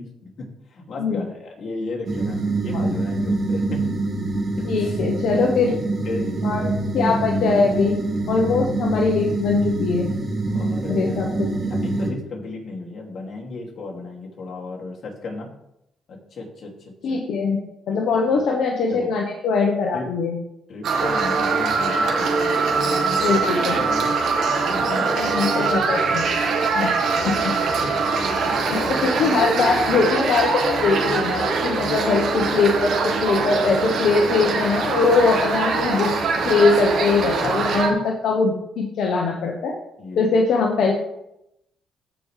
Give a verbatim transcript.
मस्त गाना है यार, ये ये रखिए ना, ये बजवाएंगे उससे। ठीक है चलो फिर। और क्या बचा है अभी? ऑलमोस्ट हमारी लिस्ट बन चुकी है मेरे हिसाब से। अभी तो लिस्ट कंप्लीट नहीं हुई है, बनाएंगे इसको और बनाएंगे, थोड़ा और सर्च करना। अच्छे अच्छे अच्छे अच्छे। ठीक है, मतलब ऑलमोस्ट हमने अच्छे अच्छे चलो गाने को ऐड करा ट्रिप दिए। ट्रिप पे जाना है कहीं पे। बिल्कुल बिल्कुल। क्योंकि हर बार घूमने बार को तो देखना है कि मतलब हर कुछ लेकर कुछ लेकर ऐसे प्ले प्लेस है ना, तो वो अपना प्ले करते ही रहता है, उस टाइम तक का वो पिक चलाना पड़ता है। तो ये इससे अच्छा हम पहले